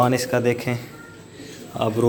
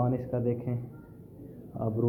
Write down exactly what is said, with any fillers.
पानी इसका देखें अब